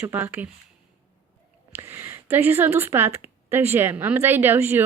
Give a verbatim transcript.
šopáky. Takže jsem tu zpátky. Takže máme tady dalšího